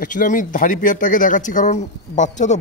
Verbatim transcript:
actually আমি ধাড়ি পেয়ারটাকে দেখাচ্ছি কারণ বাচ্চা তো